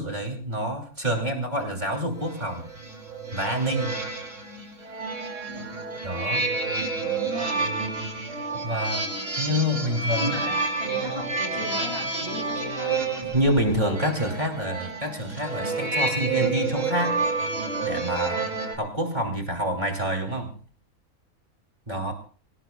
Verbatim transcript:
ở đấy nó trường em nó gọi là giáo dục quốc phòng và an ninh đó. Và như bình thường như bình thường các trường khác là các trường khác là sẽ cho sinh viên đi chỗ khác để mà học quốc phòng thì phải học ở ngoài trời đúng không đó.